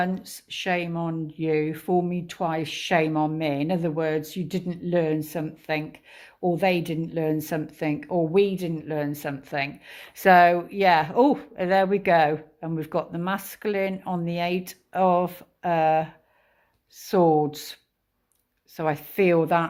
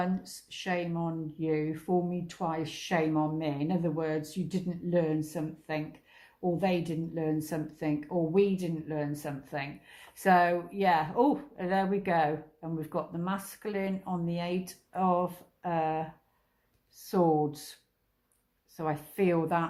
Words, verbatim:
once, shame on you. Fool me twice, shame on me. In other words, you didn't learn something, or they didn't learn something, or we didn't learn something. So yeah, oh, there we go. And we've got the masculine on the eight of uh, swords. So I feel that